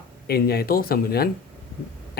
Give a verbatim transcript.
N-nya itu sama dengan